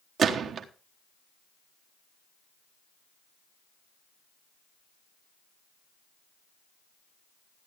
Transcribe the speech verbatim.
(no speech)